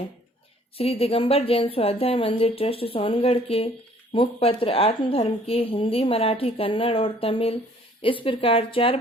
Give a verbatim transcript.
श्री दिगंबर जैन स्वाध्याय मंदिर ट्रस्ट सोनगढ़ के मुखपत्र आत्मधर्म के हिंदी, मराठी, कन्नड़ और तमिल इस प्रकार चार